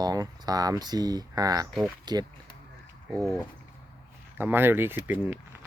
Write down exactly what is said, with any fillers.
สองสามสี่ห้าหกเจ็ดโอ้น้ำมันไฮดรอลิกสิเป็น